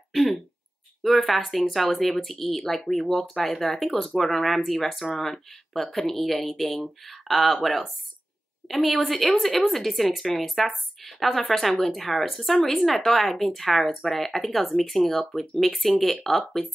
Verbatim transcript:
we were fasting, so I wasn't able to eat. Like, we walked by the, I think it was Gordon Ramsay restaurant, but couldn't eat anything. Uh, what else? I mean, it was a, it was a, it was a decent experience. That's that was my first time going to Harrods. For some reason, I thought I had been to Harrods, but I, I think I was mixing it up with mixing it up with